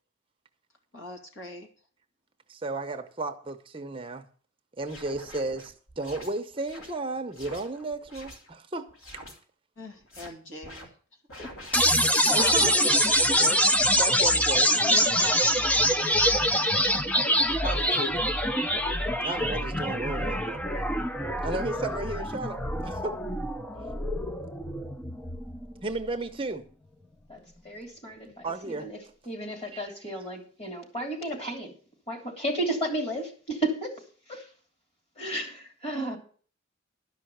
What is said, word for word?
Well, that's great. So I got a plot book too now. M J says, don't waste any time. Get on the next one. M J. I know he's somewhere here in Charlotte. Him and Remy too. That's very smart advice. Even if, even if it does feel like, you know, why are you being a pain? Why can't you just let me live?